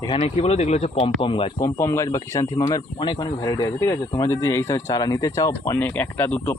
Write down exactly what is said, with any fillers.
এখানে কী বলো, এগুলো হচ্ছে পমপম গাছ। পমপম গাছ বা ক্রিসান্থেমামের অনেক অনেক ভ্যারাইটি আছে, ঠিক আছে। তোমরা যদি এই সব চারা নিতে চাও, অনেক একটা দুটো